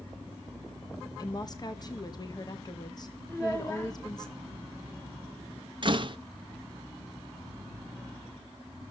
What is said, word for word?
In Moscow too, as we heard afterwards, he had always been